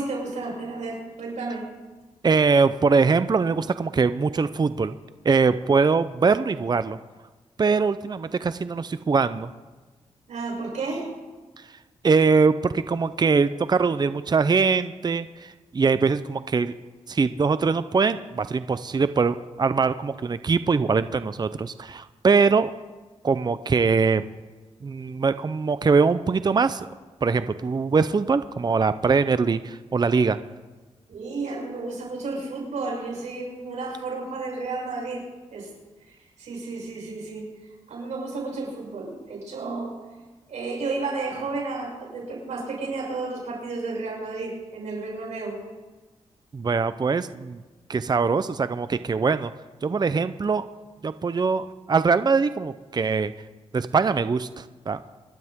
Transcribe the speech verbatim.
te gusta hacer? Cuéntame. Eh, por ejemplo, a mí me gusta como que mucho el fútbol. Eh, puedo verlo y jugarlo, pero últimamente casi no lo estoy jugando. Ah, ¿por qué? Eh, porque como que toca reunir mucha gente y hay veces como que si dos o tres no pueden, va a ser imposible poder armar como que un equipo y jugar entre nosotros. Pero como que, mm, como que veo un poquito más, por ejemplo, tú ves fútbol como la Premier League o la Liga. Y a mí me gusta mucho el fútbol, yo soy una forma del Real Madrid. Es- sí, sí, sí, sí, sí. A mí me gusta mucho el fútbol. De hecho, eh, yo iba de joven, a- de más pequeña, a todos los partidos del Real Madrid en el Bernabéu. Bueno, pues qué sabroso, o sea, como que qué bueno. Yo, por ejemplo, yo apoyo al Real Madrid como que de España me gusta.